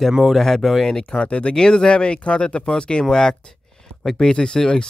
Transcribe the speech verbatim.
demo that had barely any content. The game doesn't have any content. The first game lacked, like, basically, like,